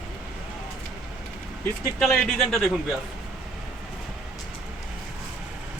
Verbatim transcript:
stick colour এই ডিজাইনটা দেখুন ভিউয়ার্স,